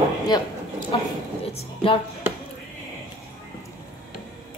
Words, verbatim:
Yep. Oh, it's dark.